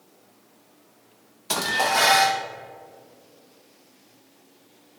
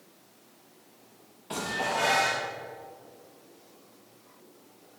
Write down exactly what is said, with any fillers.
(no speech)